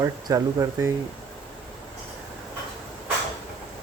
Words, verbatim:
चालू करते ही